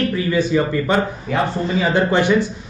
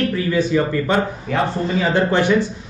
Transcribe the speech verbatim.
previous year paper. We have so many other questions.